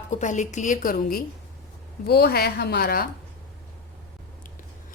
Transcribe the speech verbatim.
आपको पहले क्लियर करूंगी, वो है हमारा